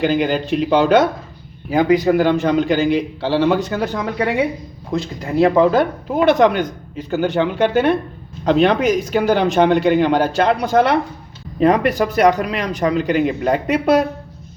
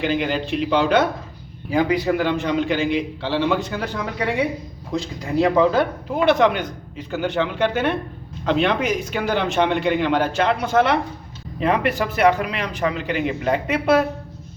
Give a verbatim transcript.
करेंगे red chilli powder, यहाँ पे इसके अंदर हम शामिल करेंगे काला नमक, इसके अंदर शामिल करेंगे खुश्क धनिया पाउडर, थोड़ा सा हमने इसके अंदर शामिल कर देना है। अब यहाँ पे इसके अंदर हम शामिल करेंगे हमारा चाट मसाला, यहाँ पे सबसे आखिर में हम शामिल करेंगे ब्लैक पेपर,